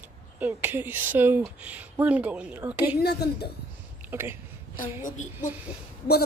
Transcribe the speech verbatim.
Okay, so we're gonna go in there, okay? There's nothing to do. Okay. And we'll be, we'll, we'll